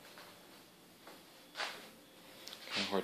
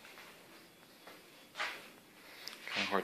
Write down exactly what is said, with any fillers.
Kind of hard